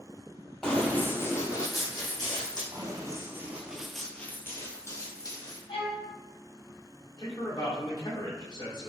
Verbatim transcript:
Teach her about in the carriage, said Sir